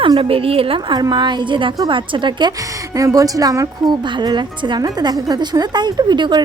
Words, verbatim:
আমরা বেরিয়ে এলাম। আর মা এই যে দেখো বাচ্চাটাকে বলছিল আমার খুব ভালো লাগছে জানো তো, দেখো কত সুন্দর, তাই একটু ভিডিও করে